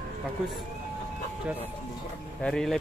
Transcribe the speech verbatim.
Bagus. Dari